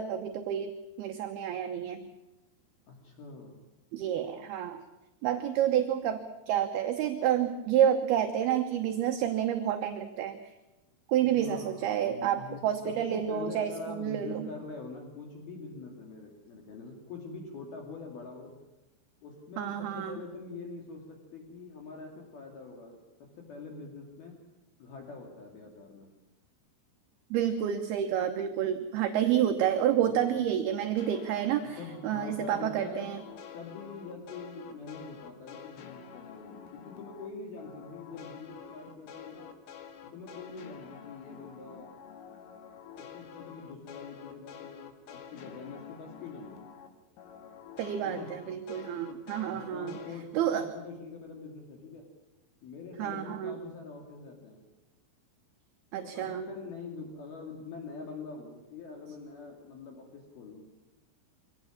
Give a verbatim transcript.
अभी तो कोई मेरे सामने आया नहीं है। अच्छा। ये हाँ, बाकी तो देखो कब क्या होता है। वैसे अ, ये कहते हैं ना कि बिजनेस चलने में बहुत टाइम लगता है, कोई भी बिजनेस हो, हाँ चाहे आप हॉस्पिटल ले लो पहले चाहे अगर आप स्कूल ले बिजनेस लो। कर रहे हो ना, कुछ भी बिजनेस है, मेरे मेरे कहने से कुछ भी, छोटा हो या बड़ा हो, उसमें हाँ सबसे पहले तो हाँ। हम ये नहीं सोच सकते कि हमारा इसमें फायदा होगा। सबसे पहले बिजनेस में घाटा होता है ब्याज में। बिल्कुल सही कहा, बिल्कुल घाटा ही होता है और होता भी यही है, मैंने भी देखा है ना। जब अ, जैसे घाटा पापा नहीं करते होगा हैं। तभी या कोई मैनेज हो पाता है कि बिजनेस को बोलना, क्योंकि तुम्हें कोई नहीं जानता। तुम जब बिजनेस स्टार्ट कर रहे हो तो तुम्हें कोई नहीं जानता कि ये बंदा इस इसमें तुम्हें घुसेगा नहीं घुसेगा, तो अब की जगह में उसके पास की नहीं है। सही है ना? बात है, बिल्कुल हाँ। हाँ हाँ अब हाँ। ट्रांसपोर्ट तो अ, ट्रांसपोर्टेशन का मेरा बिजनेस है, ठीक है। मेरे हाँ साइड में हाँ। काफी सारे ऑफिस रहते हैं। अच्छा। अगर मैं नई दुक- अगर मैं नया बंदा हूँ, ठीक है, अगर मैं नया मतलब ऑफिस खोलूँ,